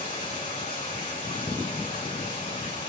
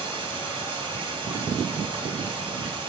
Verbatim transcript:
(no speech)